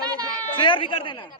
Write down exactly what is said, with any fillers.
Share भी कर देना।